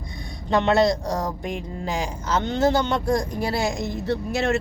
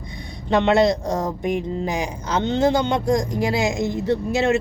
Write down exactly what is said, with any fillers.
നമ്മൾ പിന്നെ അന്ന് നമുക്ക് ഇങ്ങനെ ഇത് ഇങ്ങനെ ഒരു